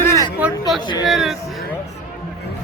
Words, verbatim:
Sport Boxing veririz.